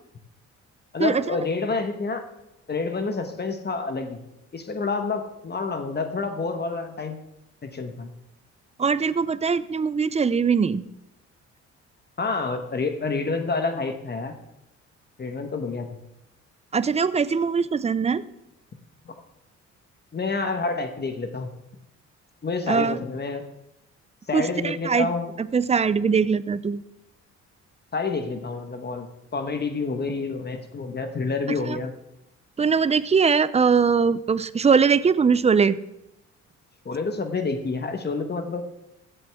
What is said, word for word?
फिर मतलब अच्छा। रेड वन ऐसी थी ना, रेड वन में सस्पेंस था अलग ही, इसमें थोड़ा मतलब नॉर्मल मतलब थोड़ा बोर वाला टाइप एक्शन था। और तेरे को पता है इतनी मूवी चली भी नहीं। हाँ रे, रेड वन का अलग हाइप था यार, रेड वन तो बढ़िया था। अच्छा तेरे को कैसी मूवीज पसंद है? मैं यार हर टाइप की देख लेता हूँ, मुझे अ, सारी पसंद है। मैं कुछ सैड भी तेरे देख लेता टाइप, हूँ, अच्छा सैड भी देख लेता तू? सारी देख लेता हूँ मतलब, और कॉमेडी भी हो गई, रोमांस भी हो गया, थ्रिलर भी हो अच्छा गया। तूने वो देखी है अ, शोले देखी है तूने, शोले? शोले तो सबने देखी है यार, शोले तो मतलब